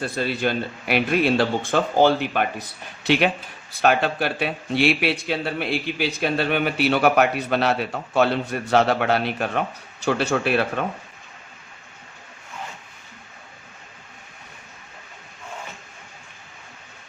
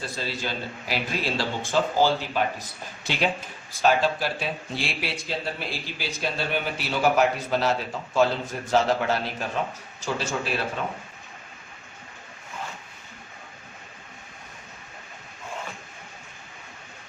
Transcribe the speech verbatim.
necessary journal entry in the books of all the parties। ठीक है, startup करते हैं। यही पेज के अंदर में, एक ही पेज के अंदर में मैं तीनों का पार्टीज बना देता हूँ। कॉलम से ज़्यादा बड़ा नहीं कर रहा हूँ, छोटे छोटे ही रख रहा हूँ।